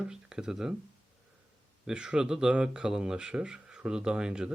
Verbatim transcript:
Dikkat edin. Ve şurada daha kalınlaşır. Şurada daha incedir.